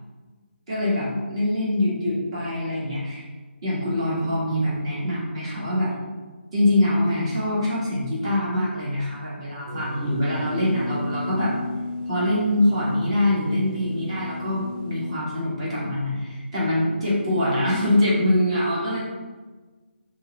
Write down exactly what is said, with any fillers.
ก็เลยแบบเล่นๆหยุดๆไปอะไรอย่างเงี้ยอย่างคุณรอนพอมีแบบแนะนำไหมคะว่าแบบจริงๆอ่ะออยอะชอบชอบเสียงกีตาร์มากเลยนะคะแบบเวลาฟังหรือเวลาเราเล่นอ่ะเราเราก็แบบพอเล่นคอร์ดนี้ได้หรือเล่นเพลงนี้ได้แล้วก็มีความสนุกไปกับมันอ่ะแต่มันเจ็บปวดอ่ะมันเจ็บมืออ่ะออยก็เลย